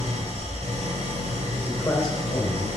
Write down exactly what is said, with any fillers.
Class ten.